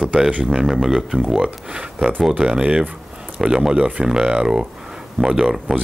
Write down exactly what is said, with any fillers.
a teljesítmény meg mögöttünk volt. Tehát volt olyan év, hogy a magyar filmre járó magyar mozi